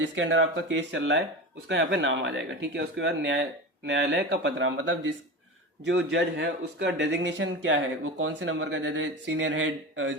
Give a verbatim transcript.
जिसके अंडर आपका केस चल रहा है उसका यहाँ पे नाम आ जाएगा, ठीक है। उसके बाद न्याय न्यायालय का पद नाम, मतलब जिस जो जज है उसका डेजिग्नेशन क्या है, वो कौन से नंबर का जज है, सीनियर हेड